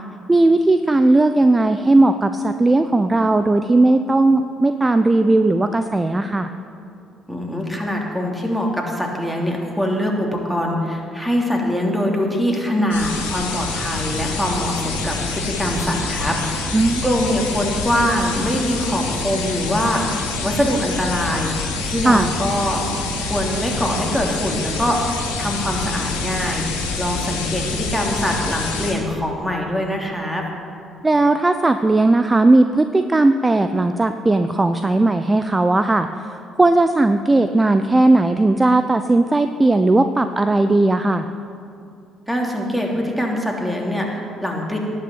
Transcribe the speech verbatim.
มีวิธีการเลือกยังไงให้เหมาะกับสัตว์เลี้ยงของเราโดยที่ไม่ต้องไม่ตามรีวิวหรือว่ากระแสอะค่ะอืมขนาดกรงที่เหมาะกับสัตว์เลี้ยงเนี่ยควรเลือกอุปกรณ์ให้สัตว์เลี้ยงโดยดูที่ขนาดความปลอดภัยและความเหมาะสมกับพฤติกรรมสัตว์ครับกรงเนี่ยควรกว้างไม่มีขอบคมหรือว่าวัสดุอันตรายที่นอนก็ควรไม่ก่อให้เกิดฝุ่นแล้วก็ทำความสะอาดง่ายลองสังเกตพฤติกรรมสัตว์หลังเปลี่ยนของใหม่ด้วยนะครับแล้วถ้าสัตว์เลี้ยงนะคะมีพฤติกรรมแปลกหลังจากเปลี่ยนของใช้ใหม่ให้เขาอะค่ะควรจะสังเกตนานแค่ไหนถึงจะตัดสินใจเปลี่ยนหรือว่าปรับอะไรดีอะค่ะการสังเกตพฤติกรรมสัตว์เลี้ยงเนี่ยหลังเปลี่ยน